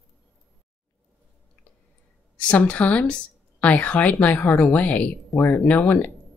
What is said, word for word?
Sometimes I hide my heart away where no one